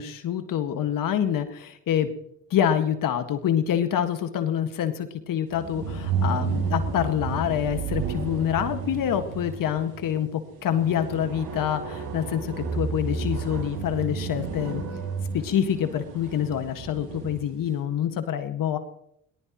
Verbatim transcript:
Conosciuto online, e ti ha aiutato, quindi ti ha aiutato soltanto nel senso che ti ha aiutato a a parlare, a essere più vulnerabile, oppure ti ha anche un po' cambiato la vita, nel senso che tu hai poi deciso di fare delle scelte specifiche per cui, che ne so, hai lasciato il tuo paesino, non saprei, boh.